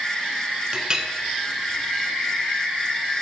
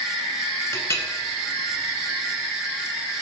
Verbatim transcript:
(no speech)